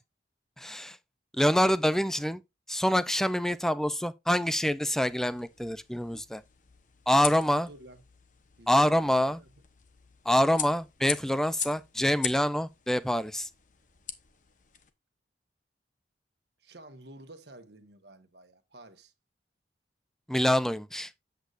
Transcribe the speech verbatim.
Leonardo da Vinci'nin Son Akşam Yemeği tablosu hangi şehirde sergilenmektedir günümüzde? A. Roma, Dur lan. A. Bilmiyorum. Roma, Hadi. A. Roma, B. Floransa, C. Milano, D. Paris. Şu an Louvre'da sergileniyor galiba ya. Paris. Milano'ymuş.